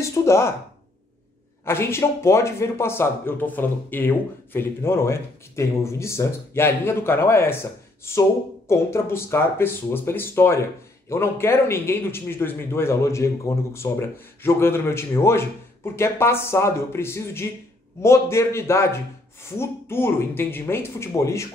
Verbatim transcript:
estudar. A gente não pode ver o passado. Eu estou falando eu, Felipe Noronha, que tenho o Urvim de Santos, e a linha do canal é essa. Sou contra buscar pessoas pela história. Eu não quero ninguém do time de dois mil e dois, alô Diego, que é o único que sobra, jogando no meu time hoje, porque é passado. Eu preciso de modernidade, futuro, entendimento futebolístico